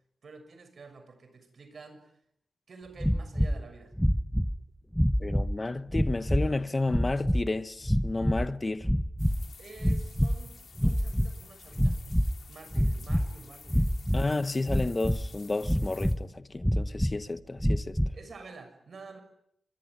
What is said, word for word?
pero tienes que verlo porque te explican qué es lo que hay más allá de la vida. Pero mártir, me sale una que se llama Mártires, no Mártir. Eh, son dos chavitas con una chavita. Mártir, mártir, mártir. Ah, sí salen dos, dos morritos aquí, entonces sí es esta, sí es esta. Esa, vela, nada,